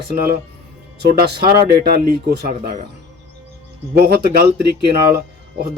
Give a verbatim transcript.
ਇਸ ਨਾਲ ਤੁਹਾਡਾ ਸਾਰਾ ਡੇਟਾ ਲੀਕ ਹੋ ਸਕਦਾ ਗਾ। ਬਹੁਤ ਗਲਤ ਤਰੀਕੇ ਨਾਲ ਉਸ